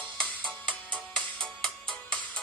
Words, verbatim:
(no speech)